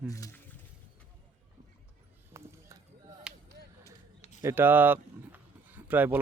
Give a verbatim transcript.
এটা প্রায়